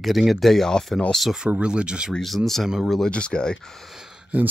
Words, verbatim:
getting a day off, and also for religious reasons. I'm a religious guy.